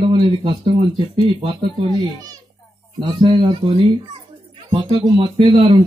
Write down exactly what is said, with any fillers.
అనేది కష్టం అని చెప్పి భర్తతోని నర్సయ్య గారితోని పక్కకు మత్తేదారు